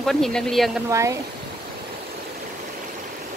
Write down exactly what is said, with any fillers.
ก้อนหินเรียงๆกันไว้